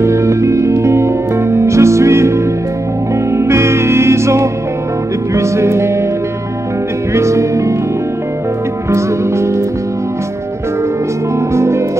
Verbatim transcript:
Je suis paysan épuisé, épuisé, épuisé.